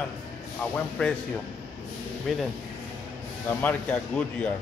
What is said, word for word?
a buen precio. Miren, la marca Goodyear.